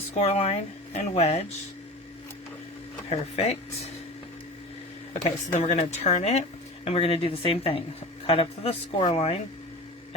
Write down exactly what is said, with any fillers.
score line and wedge. Perfect. Okay, so then we're going to turn it, and we're going to do the same thing. Cut up to the score line